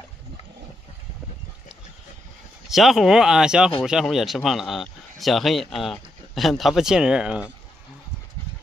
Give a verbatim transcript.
小虎啊，小虎，小虎也吃胖了啊。小黑啊，他不亲人啊。